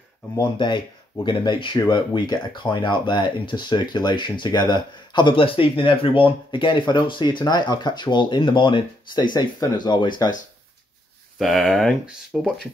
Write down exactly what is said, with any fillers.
And one day we're going to make sure we get a coin out there into circulation together. Have a blessed evening, everyone. Again, if I don't see you tonight, I'll catch you all in the morning. Stay safe, and as always, guys, thanks for watching.